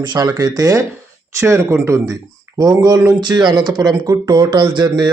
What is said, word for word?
నిమిషాలకైతే చేరుకుంటుంది. ఒంగోలు నుంచి అనంతపురంకు total journey